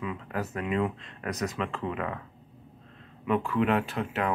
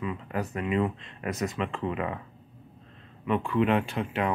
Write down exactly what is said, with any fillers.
as the new as this Makuta. Makuta took down